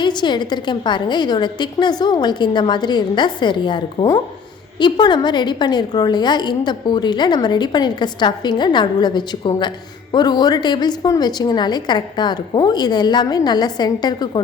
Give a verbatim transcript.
தேய்ச்சி எடுத்திருக்கேன் பாருங்கள். இதோட திக்னஸும் உங்களுக்கு இந்த மாதிரி இருந்தால் சரியாக இருக்கும். இப்போ நம்ம ரெடி பண்ணியிருக்கிறோம் இல்லையா, இந்த பூரியில் நம்ம ரெடி பண்ணியிருக்க ஸ்டஃபிங்கை நடுவில் வச்சுக்கோங்க. ஒரு ஒரு டேபிள் ஸ்பூன் வச்சிங்கனாலே கரெக்டாக இருக்கும். இது எல்லாமே நல்லா சென்டருக்கு கொண்டு